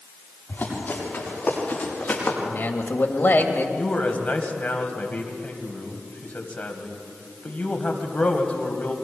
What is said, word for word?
And with a wooden leg, they... You are as nice now as my baby kangaroo, she said sadly, but you will have to grow into a real